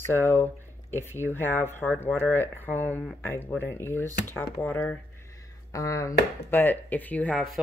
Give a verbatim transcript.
So if you have hard water at home, I wouldn't use tap water. Um, but if you have